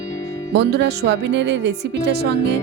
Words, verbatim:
বন্ধুরা, সোয়াবিনের এই রেসিপিটার সঙ্গে